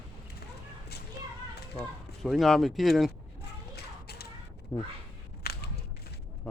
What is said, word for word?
ก็สวยงามอีกที่หนึ่ง